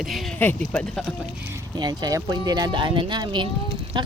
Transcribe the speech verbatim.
Ready pa daw. Yan siya. Yan po yung dinadaanan namin.